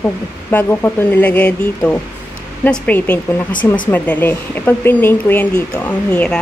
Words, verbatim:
bago ko to nilagay dito, na spray paint ko na kasi mas madali. E pag pinaint ko yan dito, ang hirap.